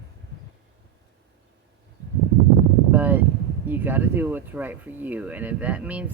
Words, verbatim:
But you got to do what's right for you, and if that means